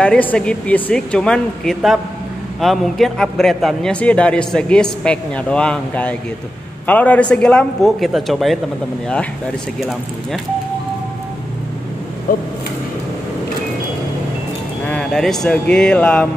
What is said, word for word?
Dari segi fisik cuman kita uh, mungkin upgrade-annya sih dari segi speknya doang kayak gitu. Kalau dari segi lampu kita cobain teman-teman ya, dari segi lampunya. Up. Nah, dari segi lampu